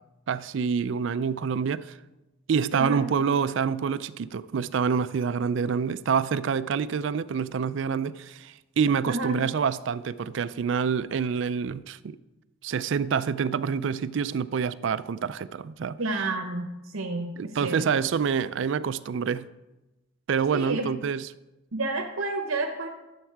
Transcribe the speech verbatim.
casi un año en Colombia y estaba en un Ujú. pueblo, estaba en un pueblo chiquito, no estaba en una ciudad grande, grande. Estaba cerca de Cali, que es grande, pero no estaba en una ciudad grande. Y me acostumbré a Ajá. eso bastante, porque al final en el sesenta setenta por ciento de sitios no podías pagar con tarjeta. O sea, Claro, sí, es entonces a cierto. eso me, ahí me acostumbré. Pero bueno, Sí, entonces, ya después, ya después.